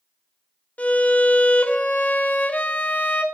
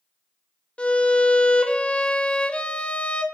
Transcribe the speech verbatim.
(no speech)